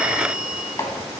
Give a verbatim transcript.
(no speech)